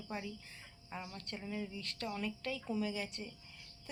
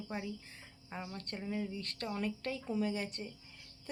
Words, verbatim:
পারি। আর আমার চ্যানেলের রিচটা অনেকটাই কমে গেছে। তো